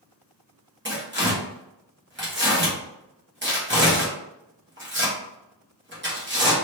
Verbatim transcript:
(no speech)